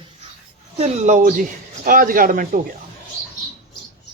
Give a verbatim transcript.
ਤੇ ਲਓ ਜੀ, ਆਹ ਜਗਾੜਮੈਂਟ ਹੋ ਗਿਆ।